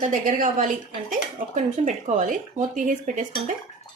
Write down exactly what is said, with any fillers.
దగ్గర కావాలి అంటే ఒక్క నిమిషం పెట్టుకోవాలి. మూత తీసేసి పెట్టేసుకుంటే